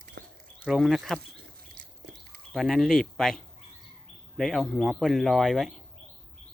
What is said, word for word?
ลงนะครับวันนั้นรีบไปเลยเอาหัวเปิ้ลลอยไว้